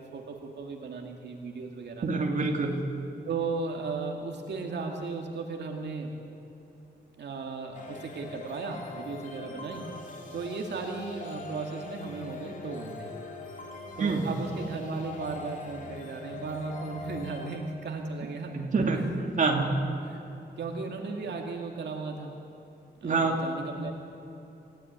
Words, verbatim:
Photo photo भी बनानी थी, वीडियोज़ वगैरह। बिल्कुल। तो अ, उसके हिसाब से उसको फिर हमने अ, उससे केक कटवाया, वीडियोज़ वगैरह बनाई। तो ये सारी अ, प्रोसेस में हमें हो गए दो घंटे। तो हुँ। अब उसके घर वाले बार-बार फ़ोन करे जा रहे हैं, बार-बार फ़ोन करे जा रहे हैं कि कहाँ चला गया? हाँ। क्योंकि उन्होंने भी आगे वो करा हुआ था, हाँ। आगे चलने का प्लान।